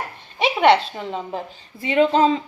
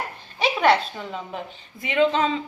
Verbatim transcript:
एक rational number. Zero को हम